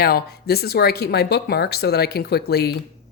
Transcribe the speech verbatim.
Now, this is where I keep my bookmarks so that I can quickly